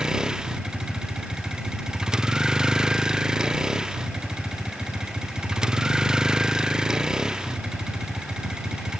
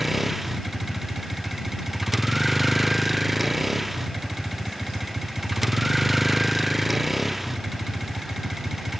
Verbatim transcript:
(no speech)